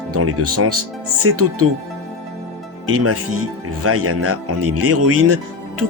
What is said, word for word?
dans les deux sens, c'est Toto. Et ma fille Vaiana en est l'héroïne, tout